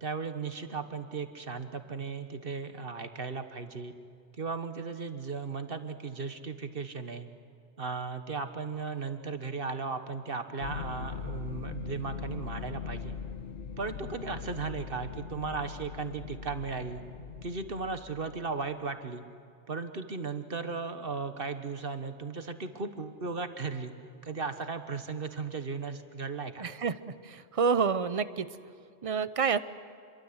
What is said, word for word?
त्यावेळेस निश्चित आपण ते एक शांतपणे तिथे अ, ऐकायला पाहिजे किंवा मग त्याचं जे ज म्हणतात ना, की जस्टिफिकेशन आहे अ, ते आपण अ, नंतर घरी आल्यावर आपण ते आपल्या अ, अ, दिमाखाने मांडायला पाहिजे. परंतु कधी असं झालंय का, की तुम्हाला अशी एखादी टीका मिळाली, की जी तुम्हाला सुरुवातीला वाईट वाटली, परंतु ती नंतर अ, काही दिवसानं तुमच्यासाठी खूप उपयोगात ठरली? कधी असा काही प्रसंग तुमच्या जीवनात घडलाय का? हो, हो, हो. नक्कीच. अ, काय